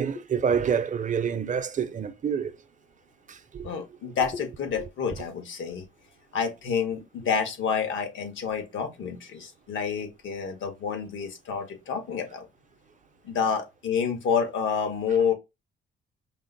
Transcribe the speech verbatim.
if I get really invested in a period. Mm, that's a good approach, I would say. I think that's why I enjoy documentaries like uh, the one we started talking about. The aim for a more